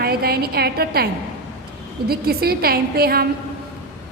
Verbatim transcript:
आएगा यानी at a time, यदि किसी टाइम पे हम